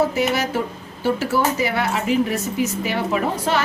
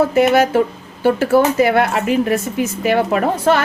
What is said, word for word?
தேவை தொட்டுக்கவும் தேவை அப்படின்னு ரெசிபிஸ் தேவைப்படும். ஸோ